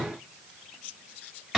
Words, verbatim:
(no speech)